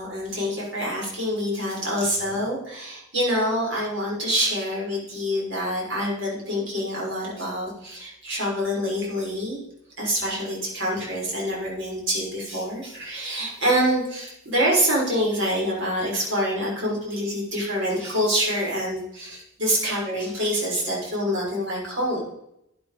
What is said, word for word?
And thank you for asking me that also. You know, I want to share with you that I've been thinking a lot about traveling lately, especially to countries I've never been to before. And there's something exciting about exploring a completely different culture and discovering places that feel nothing like home.